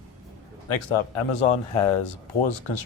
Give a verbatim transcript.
Next up, Amazon has paused construction